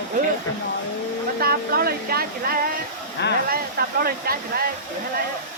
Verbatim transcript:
ừ tạp lâu lên trái chỉ lại lấy tạp lâu lên trái chỉ lại lấy